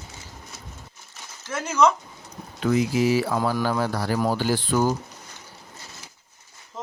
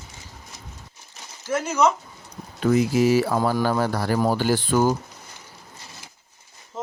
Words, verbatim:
তুই কি আমার নামে ধারে মদ লেসু?